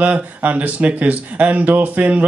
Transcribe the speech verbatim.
and a Snickers. Endorphin